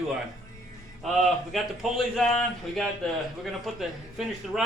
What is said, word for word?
on. Uh, we got the pulleys on. We got the. We're gonna put the finish the rod.